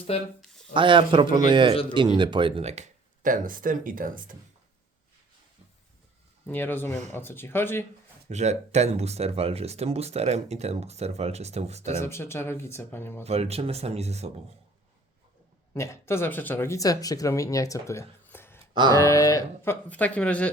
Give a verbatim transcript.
A ja proponuję inny pojedynek. Ten z tym i ten z tym. Nie rozumiem, o co ci chodzi. Że ten booster walczy z tym boosterem i ten booster walczy z tym boosterem. To zaprzecza logice, panie Motor. Walczymy sami ze sobą. Nie, to zaprzecza logice. Przykro mi, nie akceptuję. E, po, w takim razie